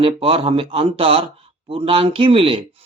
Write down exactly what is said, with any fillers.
पर हमें अंतर पूर्णांकी मिले